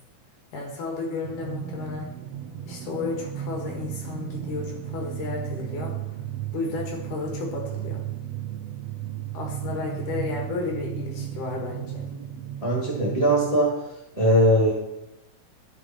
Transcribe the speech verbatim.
Yani sağda Gölü'nde muhtemelen işte oraya çok fazla insan gidiyor, çok fazla ziyaret ediliyor. Bu yüzden çok fazla çöp atılıyor. Aslında belki de yani böyle bir ilişki var bence. Bence de biraz da e,